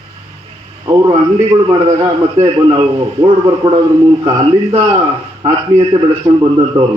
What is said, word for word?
ಅವರು ಅಂಗಡಿಗಳು ಮಾಡಿದಾಗ ಮತ್ತೆ ನಾವು ಬೋರ್ಡ್ ಬರ್ಕೊಡೋದ್ರ ಮೂಲಕ ಅಲ್ಲಿಂದ ಆತ್ಮೀಯತೆ ಬೆಳೆಸ್ಕೊಂಡು ಬಂದಂಥವ್ರು.